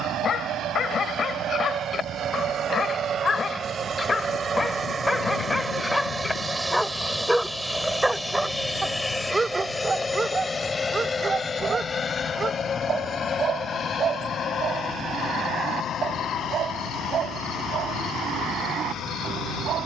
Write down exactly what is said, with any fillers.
(no speech)